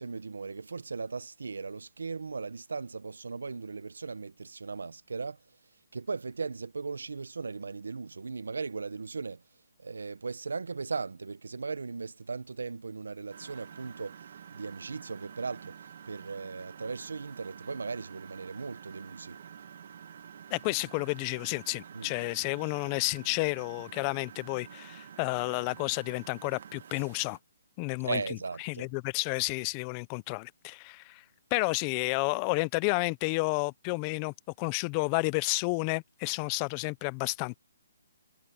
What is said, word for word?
Questo è il mio timore, che forse la tastiera, lo schermo, alla distanza possono poi indurre le persone a mettersi una maschera, che poi effettivamente se poi conosci di persona rimani deluso, quindi magari quella delusione eh, può essere anche pesante, perché se magari uno investe tanto tempo in una relazione appunto di amicizia o che peraltro per, eh, attraverso internet, poi magari si può rimanere molto delusi. E questo è quello che dicevo, sì, sì. Cioè, se uno non è sincero, chiaramente poi uh, la, la cosa diventa ancora più penosa nel momento eh, esatto. in cui le due persone si, si devono incontrare. Però sì, orientativamente io più o meno ho conosciuto varie persone e sono stato sempre abbastanza